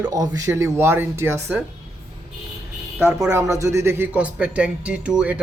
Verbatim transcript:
Officially warranty আছে। তারপরে আমরা যদি দেখি কসপেট ট্যাঙ্ক টি টু, এটা